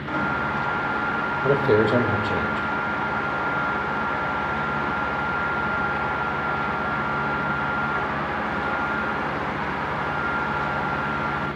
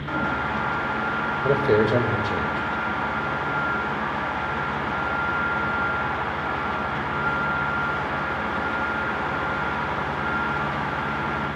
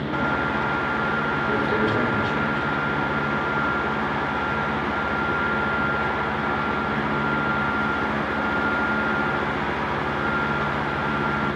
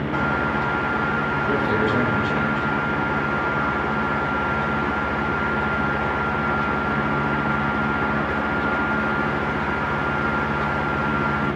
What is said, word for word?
What if there's an change?